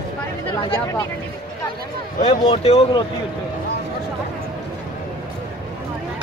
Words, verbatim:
ਓਏ ਵੋਟ ਤੇ ਉਹ ਖਲੋਤੀ ਉੱਤੇ